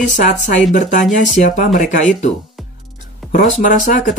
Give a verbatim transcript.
Saat Said bertanya siapa mereka itu, Rose merasa ketakutan